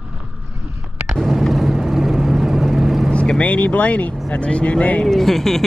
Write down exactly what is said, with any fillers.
Skamany Blaney, that's his new name.